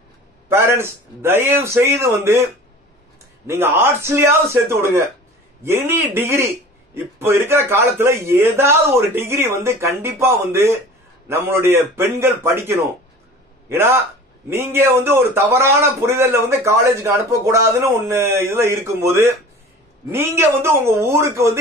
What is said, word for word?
Parents தயவு செய்து வந்து நீங்க ஆர்ட்ஸ்லயாவது சேர்த்து விடுங்க. எனி டிகிரி இப்ப இருக்கிற காலத்துல ஏதாவது ஒரு டிகிரி வந்து கண்டிப்பா வந்து நம்மளுடைய பெண்கள் படிக்கணும். ஏன்னா நீங்க வந்து ஒரு தவறான புரிதல்ல வந்து காலேஜுக்கு அனுப்பக்கூடாதுன்னு ஒன்னு இதுல இருக்கும்போது நீங்க வந்து உங்க ஊருக்கு வந்து